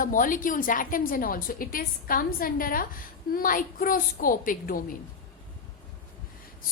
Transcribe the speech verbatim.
molecules, atoms and all. So it is comes under a microscopic domain.